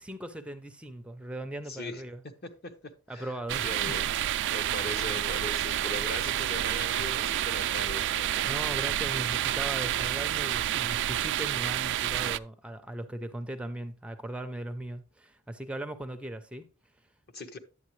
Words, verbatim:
cinco setenta y cinco, redondeando para sí. arriba. Aprobado. Me parece, me parece. Pero gracias por venir. No, gracias, necesitaba descargarme y tus chistes me han tirado a, a los que te conté también, a acordarme de los míos. Así que hablamos cuando quieras, ¿sí? Sí, claro.